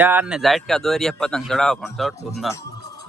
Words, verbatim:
यार ने ઝાટકા દોરીએ પતંગ ચડાવવા પણ ચડતું ન